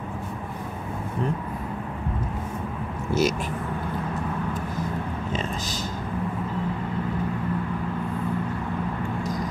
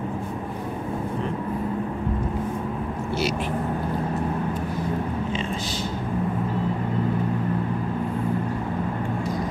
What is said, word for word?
Hmm? Yeah. Yes.